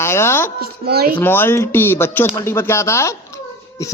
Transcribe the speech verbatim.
आएगा small T. बच्चों small T के बाद क्या आता है?